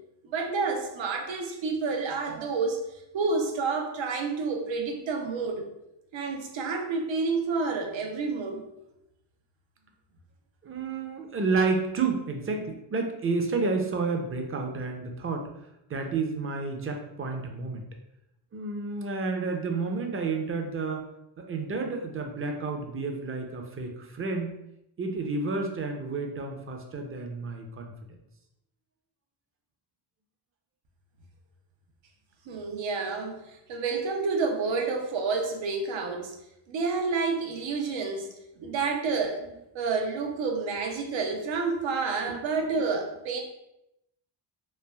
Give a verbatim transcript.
But the smartest people are those who stop trying to predict the mood and start preparing for every mood. Mm, like true, exactly. Like yesterday, I saw a breakout and thought that is my checkpoint moment. Mm, and at the moment I entered the entered the blackout behaved like a fake friend. It reversed and went down faster than my confidence. Hmm, yeah, welcome to the world of false breakouts. They are like illusions that uh, uh, look magical from far but uh, pain